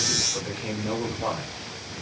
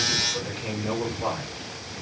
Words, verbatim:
but there came no reply.